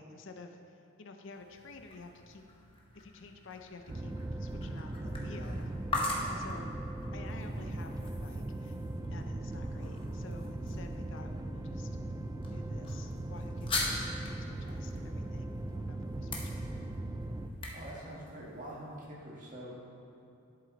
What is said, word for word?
Instead of, you know, if you have a trainer, you have to keep, if you change bikes, you have to keep switching out the wheel. So I, I only have one bike, and it's not great. So instead, we thought we would just do this Wahoo Kick test and everything whenever we switch. Oh, that sounds great. Wahoo Kicker. So